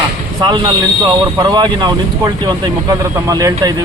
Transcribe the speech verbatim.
ಸಾಲಿನಲ್ಲಿ ನಿಂತು ಅವರ ಪರವಾಗಿ ನಾವು ನಿಂತ್ಕೊಳ್ತೀವಿ ಅಂತ ಈ ಮುಖಾಂತರ ತಮ್ಮಲ್ಲಿ ಹೇಳ್ತಾ ಇದ್ದೀವಿ.